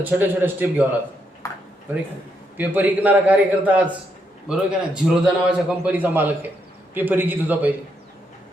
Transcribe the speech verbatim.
छोटे छोटे स्टेप घ्यावं लागतं. बरोबर. पेपर विकणारा कार्यकर्ता आज बरोबर का ना झिरोदा नावाच्या कंपनीचा मालक आहे. पेपर विकत होता पहिले.